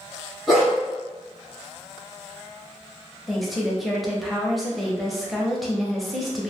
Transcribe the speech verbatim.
Thanks to the curative powers of Ava, Scarlatina has ceased to be